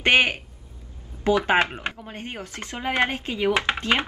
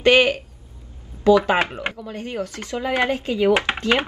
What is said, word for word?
de botarlo. Como les digo, si son labiales que llevo tiempo